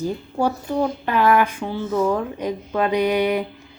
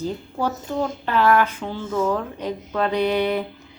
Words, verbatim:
কতটা সুন্দর, একবারে